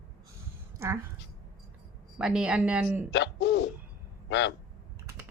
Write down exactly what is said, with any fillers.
อ่ะวันนี้อันนั้นจับคู่นะ